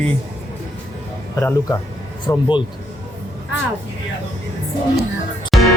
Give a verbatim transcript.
Raluca from Bolt. Ah.